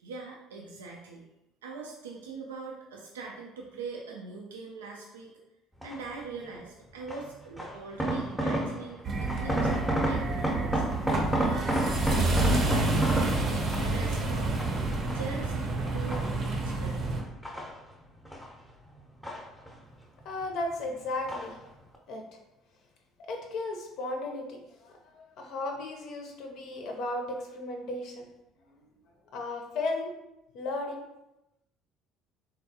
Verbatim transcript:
Yeah, exactly. I was thinking about uh, starting to play a new game last week, and I realized I was already imagining nicknames for my friends. Chaos, chaotic, aggressive, just to tease them. Uh, that's exactly it. It kills spontaneity. Hobbies used to be about experimentation, uh, failing, learning.